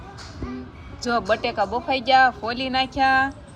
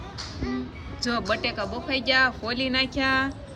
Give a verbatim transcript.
જો બટેકા બફાઈ ગયા, ફોલી નાખ્યા